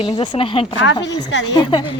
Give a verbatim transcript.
Feelings వస్తున్నాయి అంటారు. ఆ ఫీలింగ్స్ కాదు,